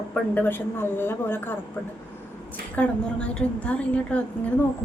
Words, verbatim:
കറുപ്പുണ്ട്, പക്ഷെ നല്ലപോലെ കറുപ്പുണ്ട്. കിടന്നുറങ്ങാനായിട്ട് എന്താ അറിയില്ല കേട്ടോ. ഇങ്ങനെ നോക്കും